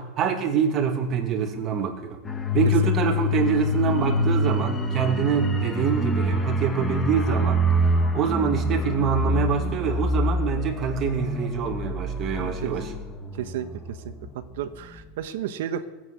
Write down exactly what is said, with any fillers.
herkes iyi tarafın penceresinden bakıyor. Ve kötü tarafın penceresinden baktığı zaman, kendine dediğin gibi empati yapabildiği zaman, o zaman işte filmi anlamaya başlıyor ve o zaman bence kaliteli izleyici olmaya başlıyor yavaş yavaş. Kesinlikle, kesinlikle katılıyorum. Ya şimdi şeyde